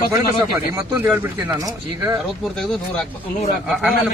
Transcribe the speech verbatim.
ಮತ್ತೊಂದು ಹೇಳ್ಬಿಡ್ತೀನಿ ನಾನು ಈಗ ಅರವತ್ಮೂರು ತೆಗೆದು ನೂರ ಹಾಕ್ಬೇಕು.